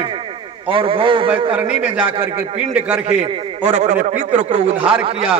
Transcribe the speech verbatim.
और वो बैतरनी में जाकर के पिंड करके और अपने पितृ को उद्धार किया।